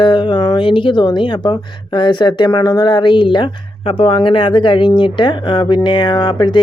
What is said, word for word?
എനിക്ക് തോന്നി. അപ്പോൾ സത്യമാണെന്നുള്ള അറിയില്ല. അപ്പോൾ അങ്ങനെ അത് കഴിഞ്ഞിട്ട് പിന്നെ അപ്പോഴത്തേക്ക്